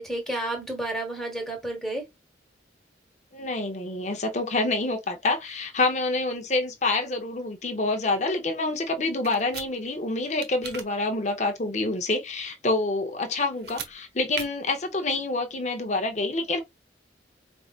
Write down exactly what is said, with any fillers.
थे, क्या आप दोबारा वहाँ जगह पर गए? नहीं, नहीं, ऐसा तो ख़ैर नहीं हो पाता। हाँ, मैं उन्हें उनसे इंस्पायर ज़रूर हुई थी बहुत ज़्यादा, लेकिन मैं उनसे कभी दोबारा नहीं मिली। उम्मीद है कभी दोबारा मुलाकात होगी उनसे, तो अच्छा होगा। लेकिन ऐसा तो नहीं हुआ कि मैं दोबारा गई, लेकिन